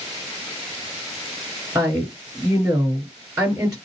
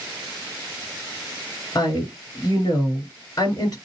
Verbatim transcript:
I, you know, I'm into